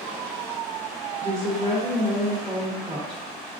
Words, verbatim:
There's a rather melancholy plot.